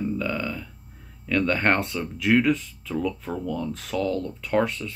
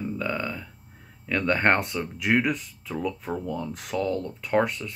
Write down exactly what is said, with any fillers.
and, uh, in the house of Judas to look for one Saul of Tarsus.